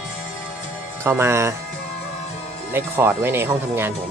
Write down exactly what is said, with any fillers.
เข้ามาเรคคอร์ดไว้ในห้องทำงานผม